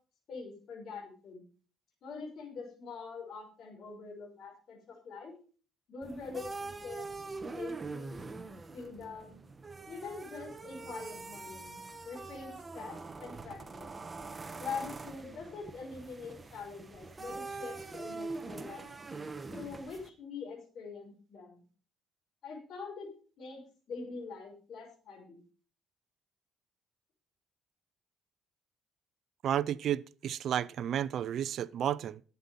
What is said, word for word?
space for gratitude. Noticing the small, often overlooked aspects of life, good relationships, creativity, freedom, even just a quiet morning, reframes stress and pressure. Gratitude doesn't eliminate challenges, but it shifts the emotional lens through which we experience them. I found it makes daily life less heavy. Gratitude is like a mental reset button.